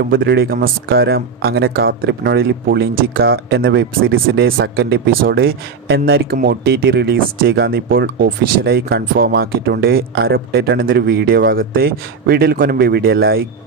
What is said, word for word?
ഒമ്പതിലേക്ക് നമസ്കാരം. അങ്ങനെ കാത്തിരിപ്പിനോടിൽ പുളിഞ്ചിക്ക എന്ന വെബ് സീരീസിൻ്റെ സെക്കൻഡ് എപ്പിസോഡ് എന്നായിരിക്കും ഒ ടി ടി റിലീസ് ചെയ്യുക ഇപ്പോൾ ഒഫീഷ്യലായി കൺഫേം ആക്കിയിട്ടുണ്ട്. ആ അപ്ഡേറ്റാണ് ഇന്നൊരു വീഡിയോ ഭാഗത്ത്. വീഡിയോയിൽ കൊണ്ടുപോയി വീഡിയോ ലൈക്ക്